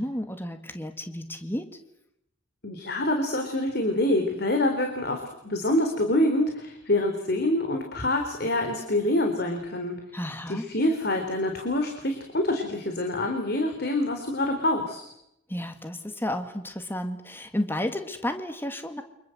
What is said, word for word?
oder Kreativität? Ja, da bist du auf dem richtigen Weg. Wälder wirken oft besonders beruhigend, während Seen und Parks eher inspirierend sein können. Die Aha. Vielfalt der Natur spricht unterschiedliche Sinne an, je nachdem, was du gerade brauchst. Ja, das ist ja auch interessant. Im Wald entspanne ich ja schon